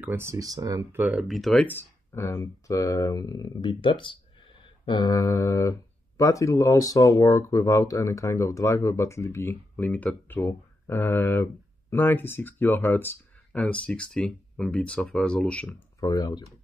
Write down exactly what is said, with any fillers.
frequencies and uh, bit rates and um, bit depths, uh, but it'll also work without any kind of driver, but it'll be limited to uh, ninety-six kilohertz and sixty bits of resolution for the audio.